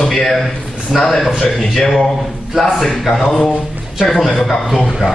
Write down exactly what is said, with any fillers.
sobie znane powszechnie dzieło, klasyk kanonu Czerwonego Kapturka.